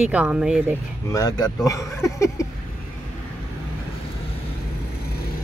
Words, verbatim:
काम है ये देख। मैं कहता हूँ